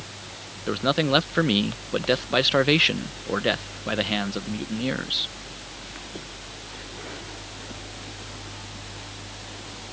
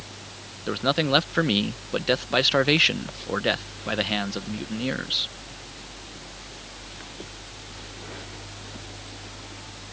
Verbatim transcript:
There was nothing left for me but death by starvation or death by the hands of the mutineers.